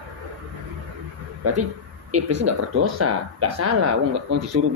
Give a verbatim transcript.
Berarti iblis nggak berdosa, nggak salah, wong disuruh